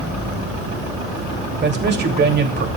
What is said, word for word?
That's Mister Benyon